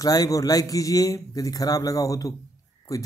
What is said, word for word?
Subscribe और like कीजिए। यदि ख़राब लगा हो तो